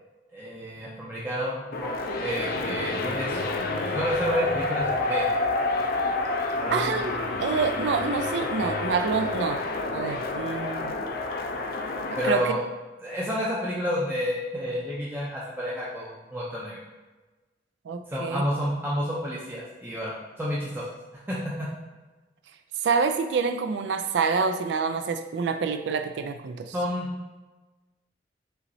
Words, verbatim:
eh, afroamericano eh, que tienes. ¿No vas a ver películas de comedia? Ajá, eh, no, no sé, no, Marlon, no. A ver. Mm, Pero creo que. son esas películas donde eh, Jackie Chan hace pareja con un actor negro. Ok. Son, ambos, son, ambos son policías y bueno, son bien chistosos. ¿Sabes si tienen como una saga o si nada más es una película que tienen juntos? Son